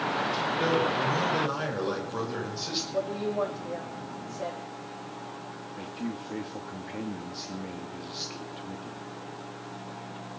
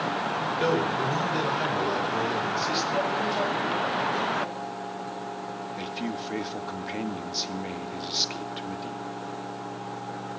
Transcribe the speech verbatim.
Bill, behind an idol like brother and sister. A few faithful companions he made his escape to Medina.